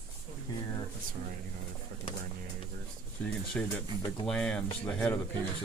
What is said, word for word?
Here. That's alright, you know, they're fucking brand new. So you can see that the glands, the head of the penis